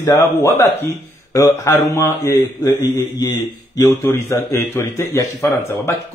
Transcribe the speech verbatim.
dabu wabaki uh, haruma ye ye ye autorité ya Kifaransa wabaki